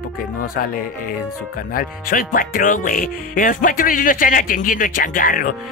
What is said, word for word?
porque no sale en su canal. Soy patrón, güey. Los patrones no están atendiendo el changarro.